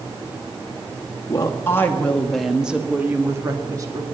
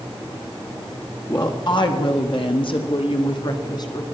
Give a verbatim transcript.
Well, I will then, said William with reckless